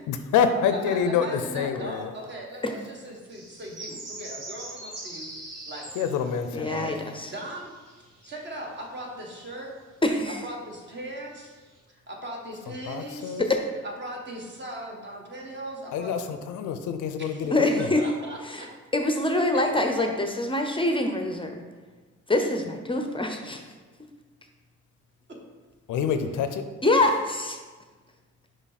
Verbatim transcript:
I can't even know what to say, man. Okay, let me just say you. Forget a girl come up to you like. He has little men. Yeah, he does. Don, check it out. I brought this shirt. I brought this pants. I brought these panties. I brought these uh, pantyhose. I got some condoms too in case I'm gonna get it. It was literally like that. He's like, "This is my shaving razor. This is my toothbrush." Well, he made you touch it? Yes.